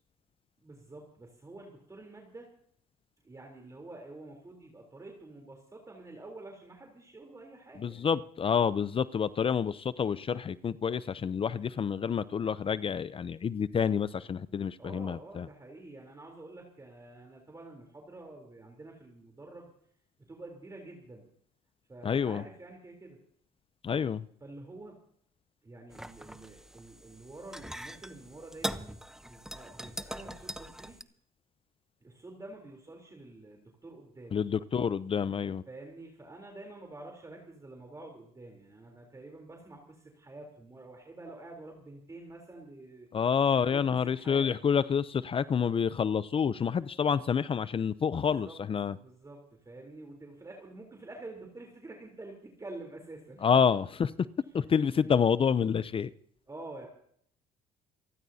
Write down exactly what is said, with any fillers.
بالظبط. بس هو الدكتور المادة يعني اللي هو هو المفروض يبقى طريقته مبسطة من الأول عشان ما حدش يقول له أي حاجة. بالظبط اه بالظبط، تبقى الطريقه مبسطه والشرح يكون كويس عشان الواحد يفهم من غير ما تقول له راجع يعني عيد لي تاني مثلا عشان الحته دي مش فاهمها اه اه بتاع. ده حقيقي. يعني انا عاوز اقول لك آه، انا طبعا المحاضرة عندنا في المدرج بتبقى كبيرة جدا، فانت ايوه عارف يعني كده كده. ايوه فاللي هو يعني ال- ال- ال- اللي ورا، الناس اللي من ورا دايما بيبقى بيسألها صوت بسيط، الصوت ده ما بيوصلش للدكتور قدام. للدكتور قدام ايوه. فاهمني؟ فانا دايما ما بعرفش اركز إلا لما بقعد قدام. يعني انا أنا تقريبا بسمع قصة حياتهم ورا، وحيبقى لو قاعد وراك بنتين مثلا بي- اه بيحكوا يا لك قصة نهار اسود، يحكوا حياتهم. لك قصه حياتهم وما بيخلصوش ومحدش طبعا سامعهم عشان فوق خالص بالظبط احنا. بالظبط فاهمني. وت- وفي الاخر ممكن في الاخر الدكتور يفتكرك انت اللي بتتكلم اساسا. اه وتلبس انت موضوع من لا شيء. اه